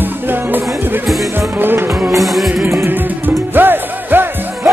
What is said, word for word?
la mujer que me enamore.